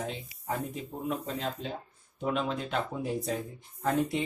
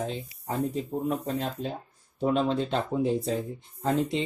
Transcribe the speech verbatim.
आहे आणि ते पूर्णपणे आपल्या तोंडामध्ये टाकून द्यायचं आहे आणि ते